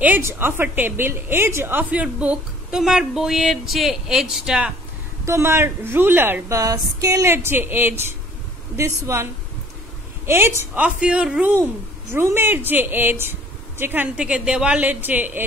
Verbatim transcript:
Age of a table, age of your book, তোমার বইয়ের যে এজটা, তোমার রুলার বা স্কেলের যে age, this one. Age of your room, রুমের যে এজ, যেখান থেকে দেওয়ালের যে